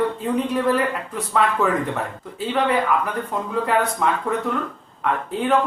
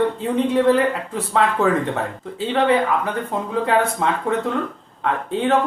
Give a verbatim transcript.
Unique লেভেলে একটু smart করে নিতে পারেন। তো এইভাবে আপনাদের ফোনগুলোকে আরো স্মার্ট করে তুলুন। আর এইরকম